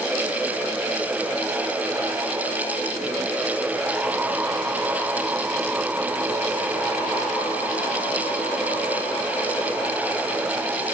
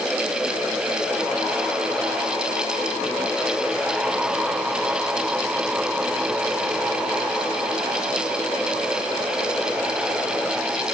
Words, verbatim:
(no speech)